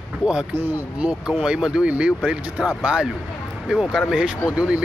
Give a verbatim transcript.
Porra, que um loucão aí, mandei um e-mail pra ele de trabalho. Meu irmão, o cara me respondeu no e-mail.